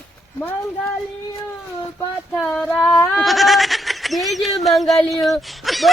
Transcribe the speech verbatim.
મંગલિયું પથરા બીજું મંગલિયું